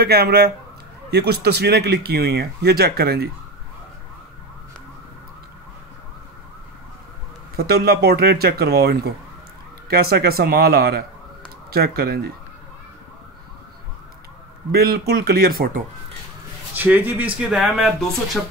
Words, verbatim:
Camera है, ये कुछ तस्वीरें क्लिक की हुई हैं, ये चेक करें जी। फतेहुल्लाह पोर्ट्रेट चेक करवाओ इनको, कैसा कैसा माल आ रहा है, चेक करें जी, बिल्कुल क्लियर फोटो। छः जी बी इसकी रैम है, दो सौ छप्पन